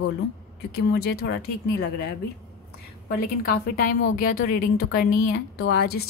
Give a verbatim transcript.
बोलूँ, क्योंकि मुझे थोड़ा ठीक नहीं लग रहा है अभी, पर लेकिन काफ़ी टाइम हो गया तो रीडिंग तो करनी है। तो आज इस